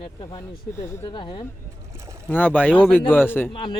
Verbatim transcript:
একটা পানি সিধা সিধা রাখেন। হ্যাঁ ভাই অভিজ্ঞ আছে।